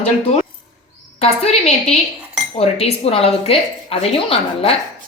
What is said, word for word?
மஞ்சள் தூள், கஸ்தூரி மேத்தி ஒரு டீஸ்பூன் அளவுக்கு, அதையும் நான் நல்லா